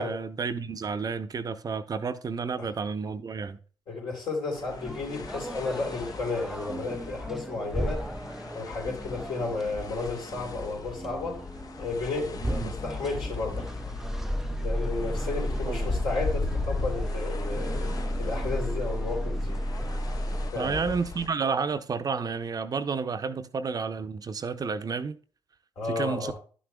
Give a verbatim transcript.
دايما زعلان كده، فقررت ان انا ابعد عن الموضوع يعني. الإحساس ده ساعات بيجيلي، بحس أنا بقلب القناة يعني لما بلاقي في أحداث معينة أو حاجات كده فيها مناظر صعبة أو أخبار صعبة، آه، بنقلب ما بستحملش برضه، لأن نفسيتي بتكون مش مستعدة تتقبل ال- ال- الأحداث دي أو المواقف دي. اه ف- يعني نتفرج على حاجة تفرحنا يعني، برضه انا بحب اتفرج على المسلسلات الاجنبي. آه في كام مسلسل آه